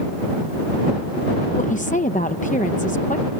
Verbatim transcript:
What you say about appearance is quite